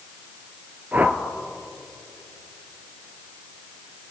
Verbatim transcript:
(no speech)